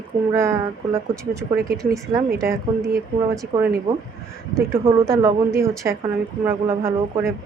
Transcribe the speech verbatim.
কুমড়াগুলো কুচি কুচি করে কেটে নিয়েছিলাম, এটা এখন দিয়ে কুমড়া ভাজি করে নিব। তো একটু হলুদ আর লবণ দিয়ে হচ্ছে এখন আমি কুমড়াগুলো ভালো করে